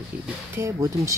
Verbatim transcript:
여기 밑에 모듬